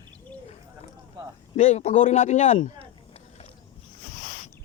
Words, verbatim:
Hindi, pagurin natin yan.